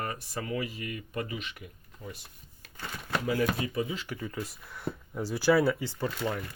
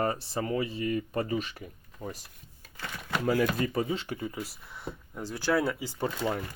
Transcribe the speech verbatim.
самої подушки. Ось. У мене дві подушки тут, ось звичайна і Sportline.